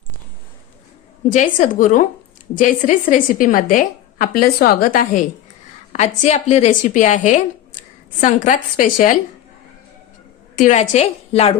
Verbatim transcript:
जय सद्गुरू, जय श्रीच recipe मध्ये आपलं स्वागत आहे। आजची आपली रेसिपी आहे संक्रांत स्पेशल तिळाचे लाडू।